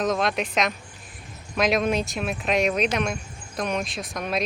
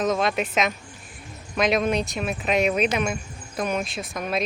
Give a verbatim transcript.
милуватися мальовничими краєвидами, тому що Сан-Маріно